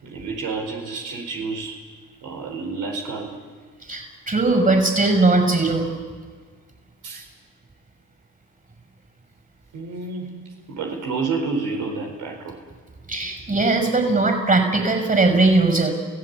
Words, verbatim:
which are just still use uh, less carb. True, but still not zero. Mm, but closer to zero than petrol. Yes, but not practical for every user.